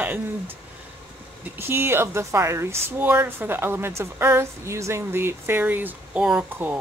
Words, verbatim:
and he of the fiery sword for the elements of earth, using the fairies' oracle.